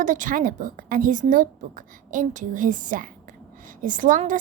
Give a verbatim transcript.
the china book and his notebook into his sack. He slung the